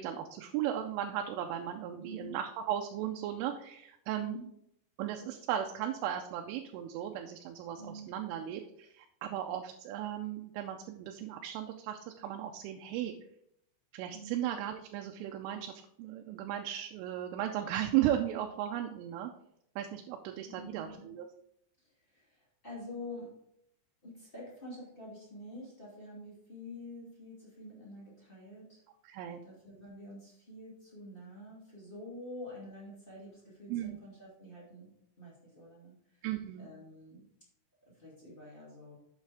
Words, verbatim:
dann auch zur Schule irgendwann hat oder weil man irgendwie im Nachbarhaus wohnt so, ne? Ähm, und es ist zwar das kann zwar erst mal wehtun so, wenn sich dann so was Mhm. auseinanderlebt, aber oft, ähm, wenn man's mit 'n bisschen Abstand betrachtet, kann man auch sehen: „Hey, vielleicht Mhm. sind da gar nicht mehr so viele Gemeinschaft äh, Gemeinsch äh, Gemeinsamkeiten irgendwie auch vorhanden“, ne? Weiß nicht, ob du dich da Mhm. wiederfindest. Also, 'n Zweckfreundschaft glaube ich nicht. Dafür haben wir viel, viel zu viel miteinander geteilt. Okay. Dafür waren wir uns viel zu nah für so eine lange Zeit. Ich habe das Gefühl, Mhm. Zweckfreundschaften, die halten meist nicht so lange. Mhm. Ähm, vielleicht so über, ja, so